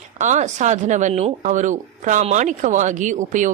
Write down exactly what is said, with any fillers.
ಆ ಸಾಧನವನ್ನು ಅವರು ಪ್ರಾಮಾಣಿಕವಾಗಿ ಉಪಯೋಗ